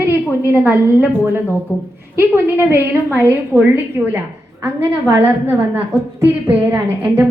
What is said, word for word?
ഈ കുഞ്ഞിനെ നല്ല പോലെ നോക്കും. ഈ കുഞ്ഞിനെ വെയിലും മഴയും കൊള്ളിക്കൂല. അങ്ങനെ വളർന്നു വന്ന ഒത്തിരി പേരാണ് എൻ്റെ